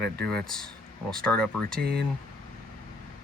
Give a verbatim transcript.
It do its little startup routine.